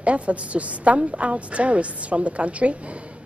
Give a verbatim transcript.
efforts to stamp out terrorists from the country